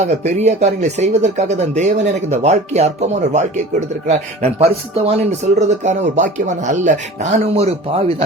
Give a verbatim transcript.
பெரிய காரியங்களை செய்வதற்காக தான் தேவன் எனக்கு இந்த வாழ்க்கையை அற்பமான ஒரு வாழ்க்கையை கொடுத்திருக்கிறார். நான் பரிசுத்தவான் என்று சொல்றதுக்கான ஒரு பாக்கியவான் அல்ல, நானும் ஒரு பாவிதான்.